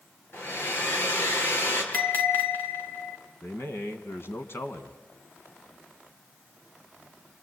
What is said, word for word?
They may, there's no telling.